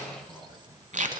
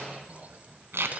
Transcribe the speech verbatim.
(no speech)